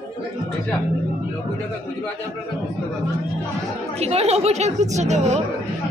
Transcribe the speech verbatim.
কি করে নব্বই টাকা খুচরো দেবো?